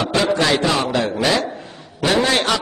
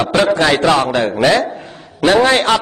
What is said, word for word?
ព្រឹកថ្ងៃត្រង់ទៅណាហ្នឹងហើយអត់